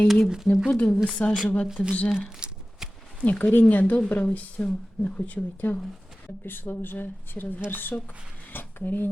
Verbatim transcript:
Я її не буду висаджувати вже. Ні, коріння добре, ось все, не хочу витягувати. Пішло вже через горшок коріння.